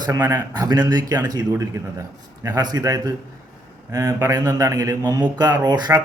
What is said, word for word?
സൽമാനെ അഭിനന്ദിക്കുകയാണ് ചെയ്തുകൊണ്ടിരിക്കുന്നത്. നഹാസ് ഹിദായത്ത് പറയുന്നത് എന്താണെങ്കിൽ മമ്മൂക്ക റോഷ